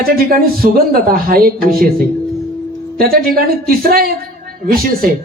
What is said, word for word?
त्याच्या ठिकाणी सुगंधता हा एक विशेष आहे. त्याच्या ठिकाणी तिसरा एक विशेष आहे.